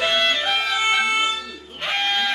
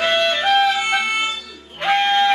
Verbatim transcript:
(no speech)